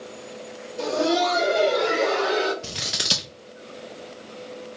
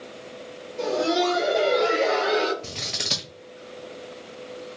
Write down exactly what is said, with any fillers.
(no speech)